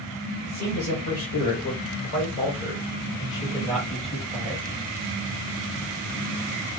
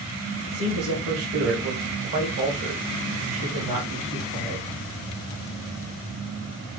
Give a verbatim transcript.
Seems as if her spirit was quite altered, and she could not be too quiet.